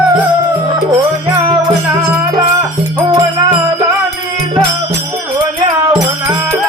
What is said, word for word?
ओल्या वनाला वनाला मी जाऊ ओल्या वनाला